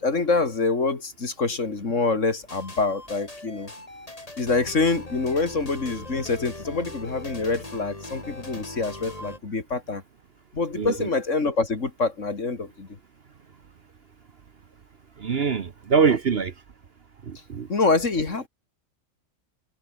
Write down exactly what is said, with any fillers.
I think that's uh, what this question is more or less about. Like, you know, it's like saying, you know, when somebody is doing certain things, somebody could be having a red flag. Some people will see as red flag could be a pattern, but the person Mm. might end up as a good partner at the end of the day. Mm. That what you feel like? No, I say it happens.